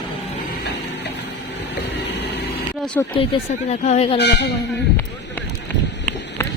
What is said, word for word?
সত্যজিতের সাথে দেখা হয়ে গেল, দেখা করেনি।